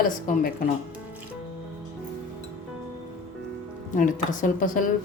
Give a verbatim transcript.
ಕಲಿಸ್ಕೊಬೇಕು ನಾವು ನೋಡಿ. ಥರ ಸ್ವಲ್ಪ ಸ್ವಲ್ಪ